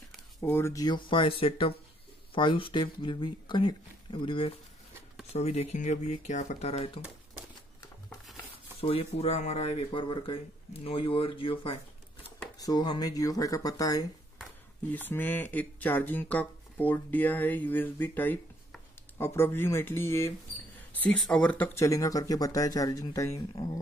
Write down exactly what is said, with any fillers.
और जियो five setup five steps will be connect everywhere. सो अभी देखेंगे अभी ये क्या बता रहा है। तो सो so, ये पूरा हमारा है पेपर वर्क है नो योर जियो फाइव। सो हमें जियो फाइव का पता है, इसमें एक चार्जिंग का पोर्ट दिया है यूएसबी टाइप, अप्रोक्सीमेटली ये सिक्स आवर तक चलेगा करके बताया चार्जिंग टाइम।